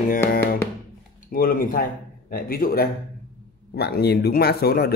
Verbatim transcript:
uh, Ngô Lâm Bình Thanh. Đấy, ví dụ đây, các bạn nhìn đúng mã số nào được